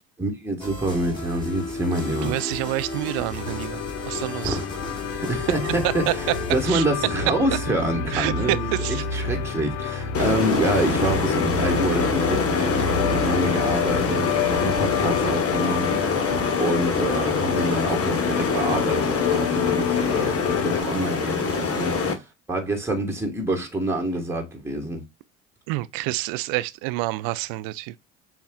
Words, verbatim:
Mir geht's super mit, ja. Wie geht's dir, mein Du Lieber? hörst dich aber echt müde an, mein Lieber. Was ist da los? Dass man das raushören kann, ne? Das ist echt schrecklich. Ähm, ja, ich war bis um drei Uhr lange gearbeitet, einen Podcast aufgenommen und äh, bin dann auch noch direkt gearbeitet und äh, direkt online gegangen. War gestern ein bisschen Überstunde angesagt gewesen. Chris ist echt immer am Hasseln, der Typ.